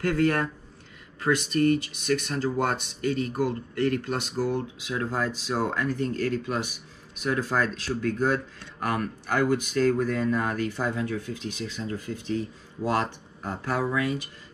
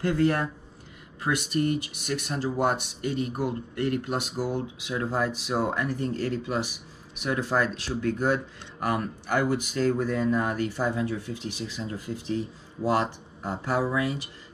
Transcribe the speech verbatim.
Pivia Prestige six hundred watts, eighty gold, eighty plus gold certified. So anything eighty plus certified should be good. Um, I would stay within uh, the five hundred fifty, six hundred fifty watt uh, power range.